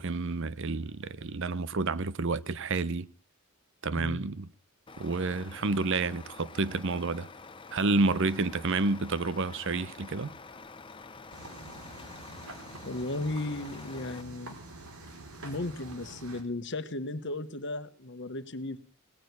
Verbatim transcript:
المهم ال- اللي انا المفروض اعمله في الوقت الحالي. تمام. والحمد لله يعني تخطيت الموضوع ده. هل مريت انت كمان بتجربة شبيهة لكده؟ والله يعني ممكن، بس بالشكل اللي انت قلته ده ما مريتش بيه